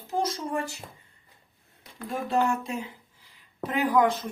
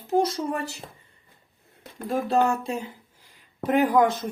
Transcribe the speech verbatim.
розпушувач додати, пригашу